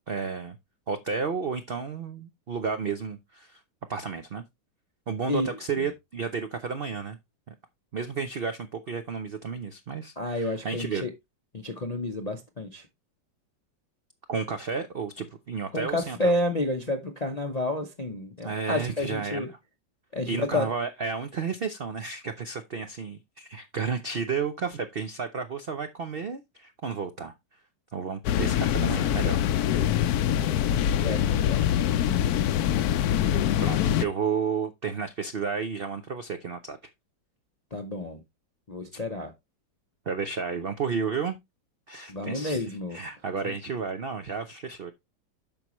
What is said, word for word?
é, hotel ou então lugar mesmo, apartamento, né? O bom do hotel é que Isso. seria já teria o café da manhã, né? É, mesmo que a gente gaste um pouco, já economiza também nisso. Mas Ah, eu acho a que a gente vê gente, a gente economiza bastante. com o café, ou tipo, em Com hotel ou sem hotel. café, amigo, a gente vai pro carnaval, assim, é É, fácil da que já é. gente. A gente E vai no estar. carnaval é é a única refeição, né? Que a pessoa tem, assim, garantida é o café, porque a gente sai pra rua, só vai comer quando voltar. Então vamos ter esse café da manhã melhor. É, concordo. Pronto. Eu vou terminar de pesquisar e já mando pra você aqui no WhatsApp. Tá bom. Vou esperar. Pra deixar aí. Vamos pro Rio, viu? Vamos Pense- mesmo. Agora a gente vai. Não, já fechou.